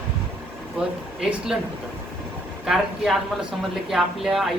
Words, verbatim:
पण एक्सलंट होतं. कारण की आज मला समजलं की आपल्या